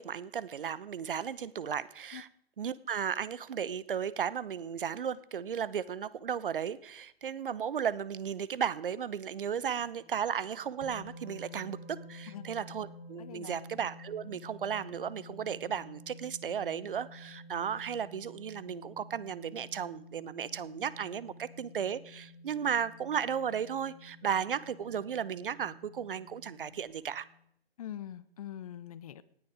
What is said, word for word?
mà anh cần phải làm á, mình dán lên trên tủ lạnh. Ừm. Nhưng mà anh ấy không để ý tới cái mà mình dán luôn, kiểu như là, việc là nó cũng đâu vào đấy. Thế mà mỗi một lần mà mình nhìn thấy cái bảng đấy mà mình lại nhớ ra những cái là anh ấy không có làm á, thì mình lại càng bực tức. Thế là thôi, Quá ừm, mình dẹp cái bảng đấy luôn, mình không có làm nữa, mình không có để cái bảng checklist đấy ở đấy nữa. Đó, hay là ví dụ như là mình cũng có cằn nhằn với mẹ chồng để mà mẹ chồng nhắc anh ấy một cách tinh tế, nhưng mà cũng lại đâu vào đấy thôi. Bà nhắc thì cũng giống như là mình nhắc à, cuối cùng anh cũng chẳng cải thiện gì cả. Ừm, ừm, mình hiểu.